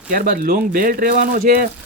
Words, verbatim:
ત્યારબાદ long belt રહેવાનો છે,